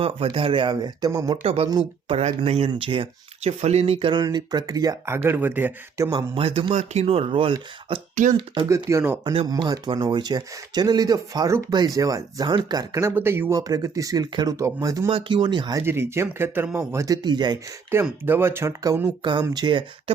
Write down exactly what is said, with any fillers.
વધારે આવે, તેમાં મોટાભાગનું પરાગનયન છે, જે ફલિનીકરણની પ્રક્રિયા આગળ વધે તેમાં મધમાખીનો રોલ અત્યંત અગત્યનો અને મહત્ત્વનો હોય છે, જેને લીધે ફારૂકભાઈ જેવા જાણકાર ઘણા બધા યુવા પ્રગતિશીલ ખેડૂતો મધમાખીઓની હાજરી જેમ ખેતરમાં વધતી જાય તેમ દવા છંટકાવનું કામ છે તે